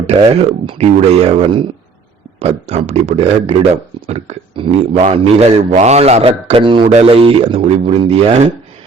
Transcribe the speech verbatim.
முடிவுடையவன் அப்படிப்பட்ட கிரீடம் இருக்கு. நிகழ் வாழ் அரக்கன் உடலை அந்த ஒளி புரிந்திய